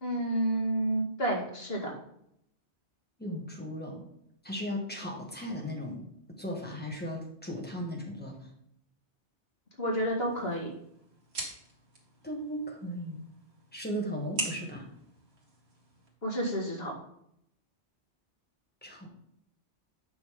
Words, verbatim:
嗯，对，是的。用猪肉，它是要炒菜的那种做法，还是要煮汤那种做法？我觉得都可以。都可以。狮子头不是吧？不是狮子头。炒